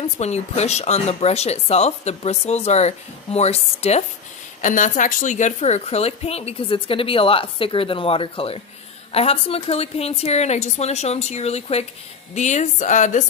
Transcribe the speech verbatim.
When you push on the brush itself, the bristles are more stiff, and that's actually good for acrylic paint because it's going to be a lot thicker than watercolor. I have some acrylic paints here and I just want to show them to you really quick. These, uh, this